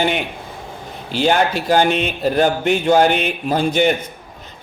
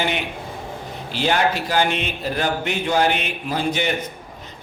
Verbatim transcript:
या ठिकाणी रब्बी ज्वारी म्हणजेच